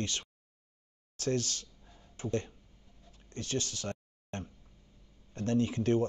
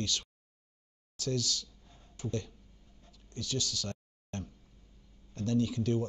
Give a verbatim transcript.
It is, it's just the same, and then you can do what